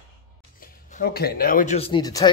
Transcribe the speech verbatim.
Okay, now we just need to tighten